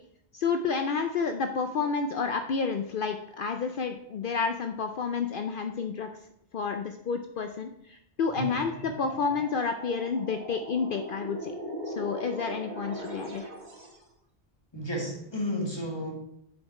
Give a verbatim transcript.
So to enhance uh, the performance or appearance, like as I said, there are some performance enhancing drugs for the sports person. To enhance the performance or appearance, they take intake, I would say. So is there any points to be added? Yes. So